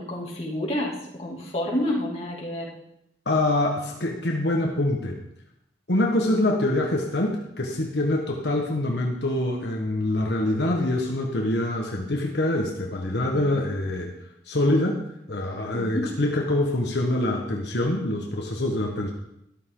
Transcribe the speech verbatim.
¿Con figuras o con formas o nada que ver? Ah, es que- qué buen apunte. Una cosa es la teoría Gestalt, que sí tiene total fundamento en la realidad y es una teoría científica, este, validada, eh, sólida. Ah, eh, Ujú. explica cómo funciona la atención, los procesos de atención